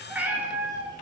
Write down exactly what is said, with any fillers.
(no speech)